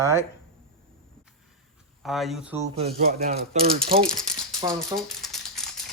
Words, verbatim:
Alright. Alright, YouTube, gonna drop down a third coat, final coat.